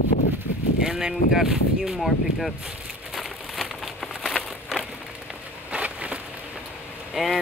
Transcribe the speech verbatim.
And then we got a few more pickups. And